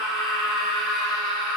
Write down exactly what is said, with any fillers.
(no speech)